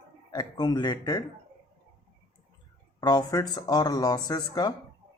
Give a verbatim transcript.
accumulated profits और losses का